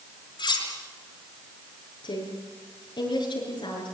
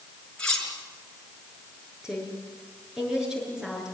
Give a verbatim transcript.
Two. English chicken salad